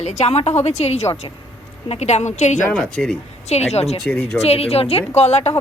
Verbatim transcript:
জামাটা হবে cherry georgette নাকি ডায়মন্ড চেরি জর্জেট? না না cherry cherry georgette cherry georgette গলাটা